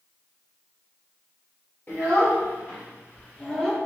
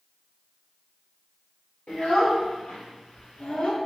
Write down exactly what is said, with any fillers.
Hello? Hello?